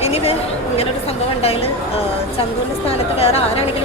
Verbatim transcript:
ഇനി ഇങ്ങനൊരു സംഭവം ഉണ്ടായാൽ ചന്തുവിൻ്റെ സ്ഥാനത്ത് വേറെ ആരാണെങ്കിലും